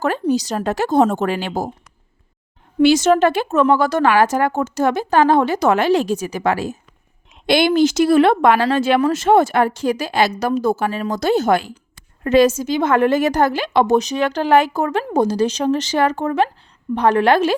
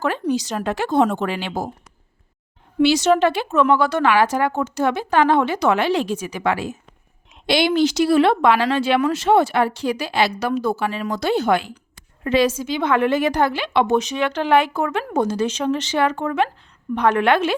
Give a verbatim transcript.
করে মিশ্রণটাকে ঘন করে নেব। মিশ্রণটাকে ক্রমাগত নাড়াচাড়া করতে হবে, তা না হলে তলায় লেগে যেতে পারে। এই মিষ্টিগুলো বানানো যেমন সহজ আর খেতে একদম দোকানের মতোই হয়। রেসিপি ভালো লেগে থাকলে অবশ্যই একটা লাইক করবেন, বন্ধুদের সঙ্গে শেয়ার করবেন। ভালো লাগলে